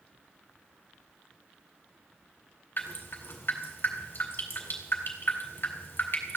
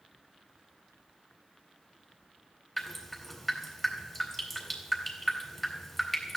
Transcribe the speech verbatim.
(no speech)